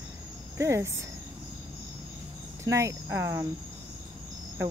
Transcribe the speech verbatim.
this tonight. Um,